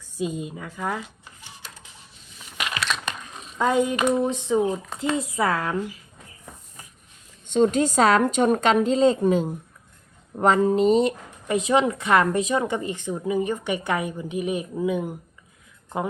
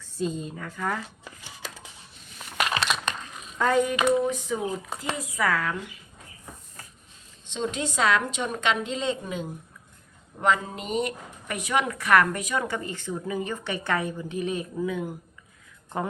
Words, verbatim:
สี่นะคะไปดูสูตรที่สามสูตรที่สามชนกันที่เลขหนึ่งวันนี้ไปชนขามไปชนกับอีกสูตรหนึ่งยุบไกลๆผลที่เลขหนึ่งของ